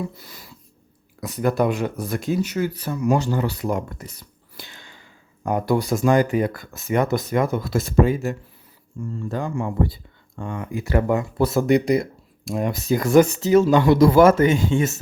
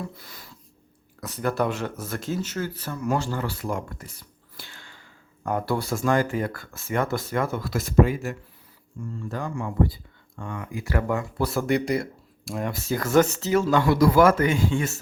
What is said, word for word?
свята вже закінчуються, можна розслабитись. А то все знаєте, як свято-свято, хтось прийде, да, мабуть, і треба посадити всіх за стіл, нагодувати і